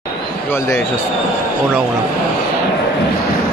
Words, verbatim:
Gol de ellos, uno a uno.